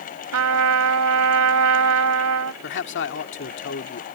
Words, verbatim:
Perhaps I ought to have told you